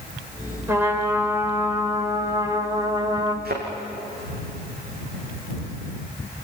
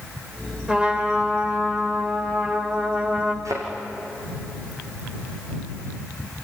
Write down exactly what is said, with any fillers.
(no speech)